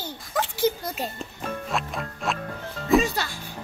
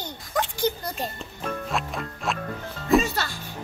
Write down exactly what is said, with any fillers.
Let's keep looking.